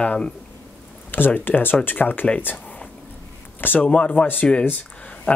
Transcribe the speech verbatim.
um, sorry, uh, sorry to calculate. So my advice to you is